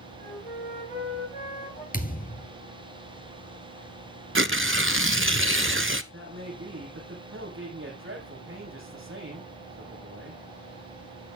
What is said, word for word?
That may be, but the pill gave me a dreadful pain just the same.